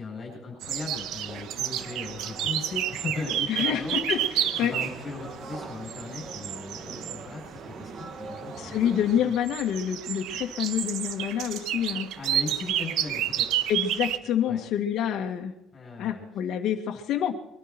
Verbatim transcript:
un live incroyable, euh, tout le monde fait euh, des pensées, littéralement. On peut le retrouver sur internet. Euh, Celui de Nirvana, le, le, le très fameux de Nirvana aussi. Hein. Ah, le M T V Unplugged peut-être. Exactement, ouais. Celui-là, euh, euh, ah, on l'avait forcément.